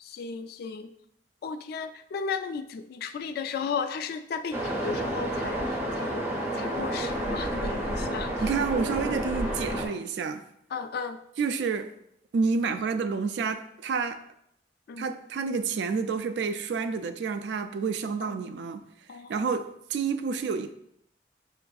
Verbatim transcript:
行行。哦天，那那那你怎么你处理的时候，它是在被你捅的时候才才才落实的吗？那个东西啊？你看，我稍微再给你解释一下，嗯嗯就是你买回来的龙虾，它它嗯。它那个钳子都是被拴着的，这样它不会伤到你吗？然哦后第一步是有一